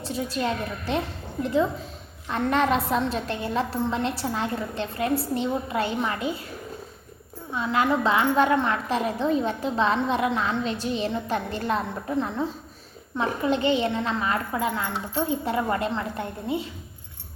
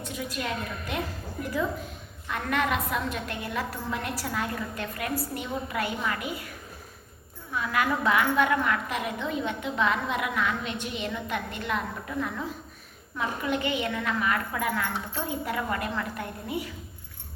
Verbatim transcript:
ರುಚಿ ರುಚಿಯಾಗಿರುತ್ತೆ. ಇದು ಅನ್ನ ರಸಮ್ ಜೊತೆಗೆಲ್ಲ ತುಂಬಾ ಚೆನ್ನಾಗಿರುತ್ತೆ ಫ್ರೆಂಡ್ಸ್. ನೀವು ಟ್ರೈ ಮಾಡಿ. ನಾನು ಭಾನುವಾರ ಮಾಡ್ತಾ ಇರೋದು. ಇವತ್ತು ಭಾನುವಾರ ನಾನ್ ವೆಜ್ಜು ಏನೂ ತಂದಿಲ್ಲ ಅಂದ್ಬಿಟ್ಟು ನಾನು ಮಕ್ಕಳಿಗೆ ಏನಾನ ಮಾಡಿಕೊಡೋಣ ಅಂದ್ಬಿಟ್ಟು ಈ ಥರ ವಡೆ ಮಾಡ್ತಾಯಿದ್ದೀನಿ.